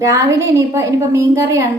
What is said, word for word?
രാവിലെ ഇനിയിപ്പോൾ ഇനിയിപ്പോൾ മീൻ കറിയാണ്